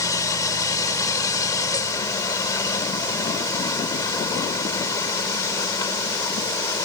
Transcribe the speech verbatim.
(no speech)